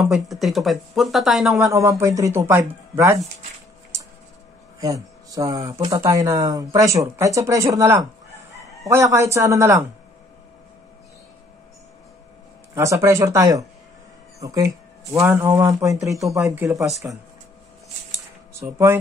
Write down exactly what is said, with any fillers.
one point three two five. Punta tayo ng one oh one point three two five, Brad. Ayan. Sa, punta tayo ng pressure. Kahit sa pressure na lang. O kaya kahit sa ano na lang. Nasa pressure tayo. Okay. one oh one point three two five kilopascal. So, point